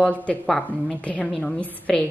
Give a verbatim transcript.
A volte qua mentre cammino mi sfrego